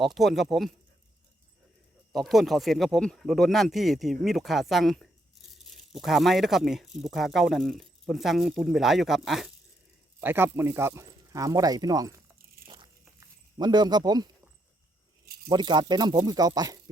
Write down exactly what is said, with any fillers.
ตอกโทนครับผมตอกโทนเขาเส้นครับผมโดนนั่นที่ที่มีลูกค้าสั่งลูกค้าใหม่นะครับนี่ลูกค้าเก่านั่นเพิ่นสั่งตุนไปหลายอยู่ครับอ่ะไปครับมื้อนี้ครับหาหม้อใดพี่น้องเหมือนเดิมครับผมบริการไปน้ำผมคือเก่าไป